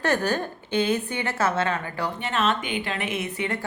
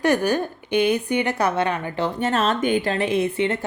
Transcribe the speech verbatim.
അടുത്തത് എ സിയുടെ കവറാണ് കേട്ടോ. ഞാൻ ആദ്യമായിട്ടാണ് എ സിയുടെ